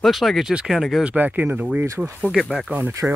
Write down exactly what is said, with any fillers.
Looks like it just kind of goes back into the weeds. We'll, we'll get back on the trail.